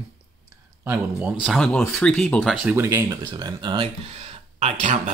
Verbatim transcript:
I won once. I only one of three people to actually win a game at this event, and I, I count that